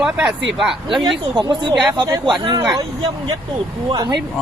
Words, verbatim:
ร้อยแปดสิบอ่ะแล้วทีนี้ผมก็ซื้อแบร์เขาไปขวดนึงอ่ะเยี่ยมยัดตูดกูอ่ะผมให้